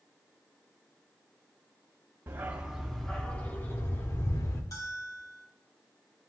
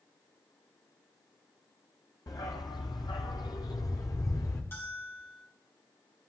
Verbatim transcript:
(no speech)